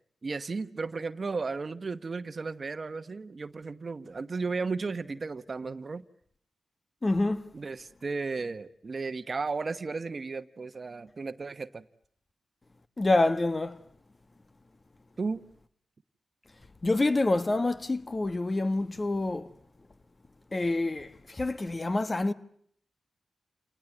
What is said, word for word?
Y así, pero por ejemplo, algún otro youtuber que suelas ver o algo así. Yo, por ejemplo, antes yo veía mucho Vegetita cuando estaba más morro. Ujú. De este, le dedicaba horas y horas de mi vida, pues, a Planeta Vegeta. Ya, entiendo. ¿Tú? Yo fíjate, cuando estaba más chico, yo veía mucho... eh, fíjate que veía más anime.